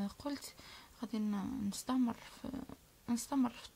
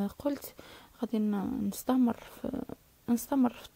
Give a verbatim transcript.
قلت غادي نستمر في نستمر في